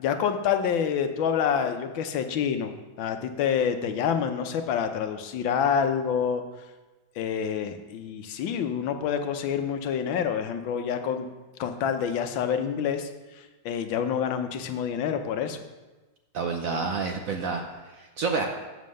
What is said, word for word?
Ya con tal de tú hablas, yo qué sé, chino, a ti te, te llaman, no sé, para traducir algo. Eh, y sí, uno puede conseguir mucho dinero. Por ejemplo, ya con, con tal de ya saber inglés, eh, ya uno gana muchísimo dinero por eso. La verdad, es verdad. Eso, vea,